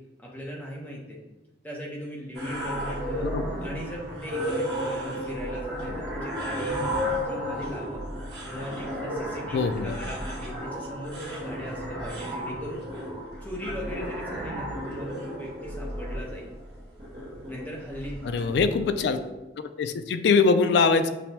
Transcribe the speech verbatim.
आपल्याला नाही माहिती आहे. त्यासाठी तुम्ही लिमिट बजेट ठेवा आणि जर कुठे इकडे-तिकडे फिरायला जाताय, तर तुमची गाडी पार्किंगमध्ये लावा किंवा तिथं हो, सीसीटीव्ही हो. कॅमेरा आहे, त्याच्या समोर तुम्ही गाडी असल्या पाहिजे, जेणेकरून चोरी वगैरे जरी झाली ना, तर तुम्हाला तो व्यक्ती सापडला जाईल. नाहीतर हल्ली अरे वाह! हे खूपच छान. सीसीटीव्ही बघून लावायचं